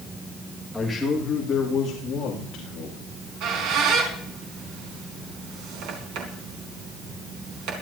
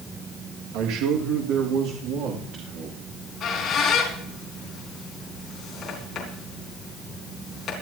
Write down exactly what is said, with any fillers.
I showed her there was one to help.